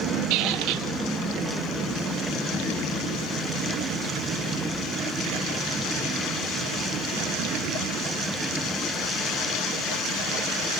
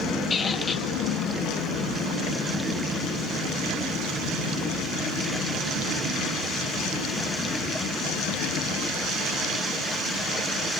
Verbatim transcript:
(no speech)